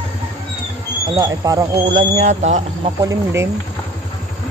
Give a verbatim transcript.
Ala, eh parang uulan yata, makulimlim.